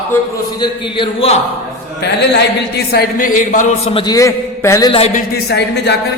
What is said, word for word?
कोई procedure clear हुआ? पहले लायबिलिटी साइड में एक बार और समझिए, पहले लायबिलिटी साइड में जाकर